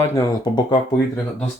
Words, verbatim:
По боках повітря достатньо.